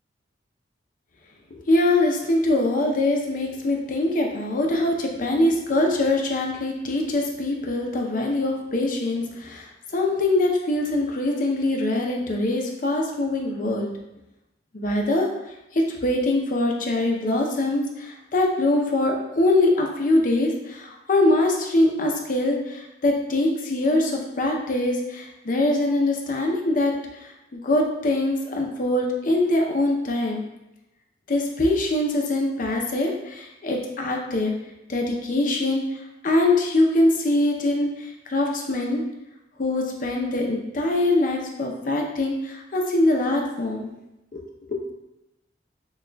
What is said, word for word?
Yeah, listening to all this makes me think about how Japanese culture gently teaches people the value of patience, something that feels increasingly rare in today's fast moving world. Whether it's waiting for cherry blossoms that bloom for only a few days or mastering a skill that takes years of practice, there is an understanding that good things unfold in their own time. This patience isn't passive, it's active, dedication, and you can see it in craftsmen who spend their entire lives perfecting a single art form.